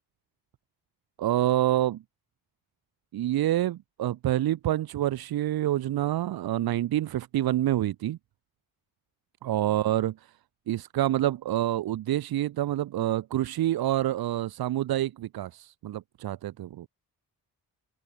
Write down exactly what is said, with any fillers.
अ, ये अ, पहली पंचवर्षीय योजना नाइनटीन फिफ्टी वन में हुई थी। और इसका मतलब अ, उद्देश्य ये था, मतलब अ, कृषि और अ, सामुदायिक विकास मतलब चाहते थे वो।